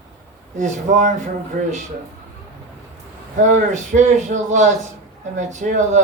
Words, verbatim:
is born from Krishna. However, spiritual lust and material lust